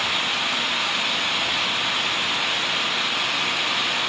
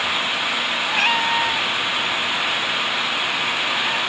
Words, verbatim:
(no speech)